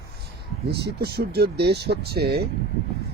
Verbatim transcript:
নিশ্চিত সূর্যের দেশ হচ্ছে